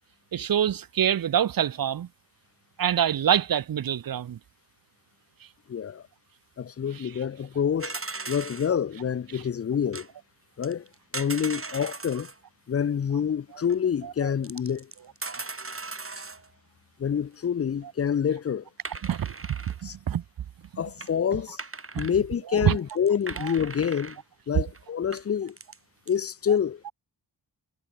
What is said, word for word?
It shows care without self harm, and I like that middle ground. Yeah, absolutely. That approach works well when it is real, right? Only often when you truly can, le- when you truly can later. A false maybe can drain you again. Like honestly, is still